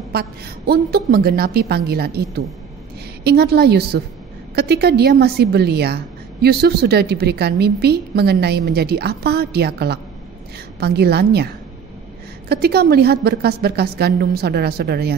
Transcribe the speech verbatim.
tepat untuk menggenapi panggilan itu. Ingatlah Yusuf, ketika dia masih belia, Yusuf sudah diberikan mimpi mengenai menjadi apa dia kelak. Panggilannya. Ketika melihat berkas-berkas gandum saudara-saudaranya